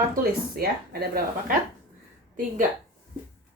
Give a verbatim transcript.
Tulis ya, ada berapa paket? Tiga.